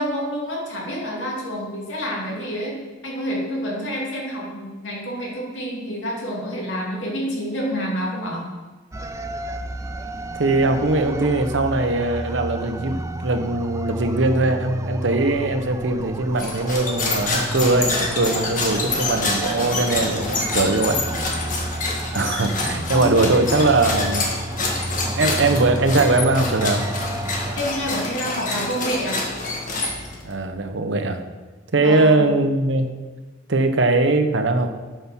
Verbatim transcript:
mông lung lắm, chả biết là ra trường thì sẽ làm cái gì ấy. Anh có thể tư vấn cho em xem học ngành công nghệ thông tin thì ra trường có thể làm những cái vị trí việc làm nào không ạ? Thì học công nghệ thông tin thì sau này ờ, làm lập trình chuyên- lập lập trình viên thôi em em thấy em xem phim thấy trên mạng thấy nhiều là hacker ấy hacker thì nó gửi cho bạn có cái này kiểu như vậy. Nhưng mà đùa thôi, chắc là em em của anh trai của em đang học trường nào? Em đang ở đây đang học ngành công nghệ ạ. À, đại học công nghệ à? Thế Vâng. ờ, thế cái khả năng học